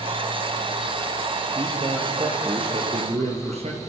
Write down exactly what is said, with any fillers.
These guys cut loose, they could do it for six.